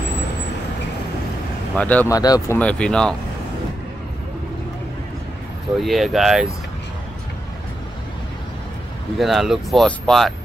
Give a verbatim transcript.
มาเดอร์มาเดอร์ฟูเมฟิโน่ so yeah guys we're gonna look for a spot